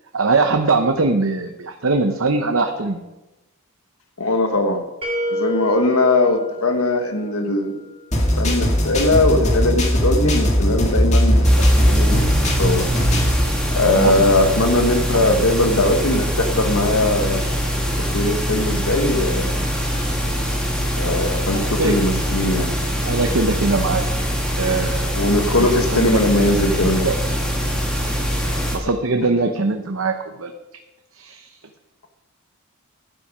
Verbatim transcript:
انا اي حد عامه بي- بيحترم الفن انا احترمه. وانا طبعا زي ما قلنا واتفقنا ان الفن رسالة، والرسالة دي بتواجه من خلال دايما الصور. آه، اتمنى ان انت دايما دعواتي انك تحضر معايا تصوير الفيلم الجاي. آه، هنشوف الممثلين يعني، انا كده كده معاك. آه، وندخله في السينما لما ينزل كمان بقى. اتبسطت جدا اني اتكلمت معاك والله.